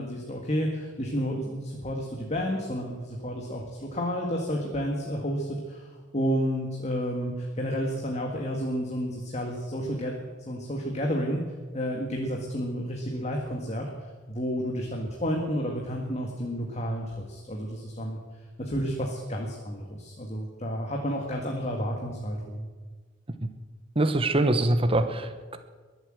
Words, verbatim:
Dann siehst du, okay, nicht nur supportest du die Band, sondern supportest auch das Lokal, das solche Bands äh, hostet. Und ähm, generell ist es dann ja auch eher so ein, so ein soziales Social, so ein Social Gathering, äh, im Gegensatz zu einem richtigen Live-Konzert, wo du dich dann mit Freunden oder Bekannten aus dem Lokalen triffst. Also das ist dann natürlich was ganz anderes. Also da hat man auch ganz andere Erwartungshaltungen. Das ist schön, dass es einfach da